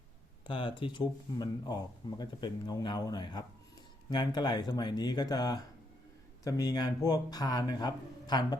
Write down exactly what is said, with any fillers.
ถ้าที่ชุบมันออกมันก็จะเป็นเงาเงาหน่อยครับงานกระไหล่สมัยนี้ก็จะจะมีงานพวกพานนะครับพาน